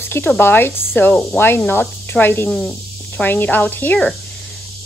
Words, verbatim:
mosquito bites, so why not try it in, trying it out here?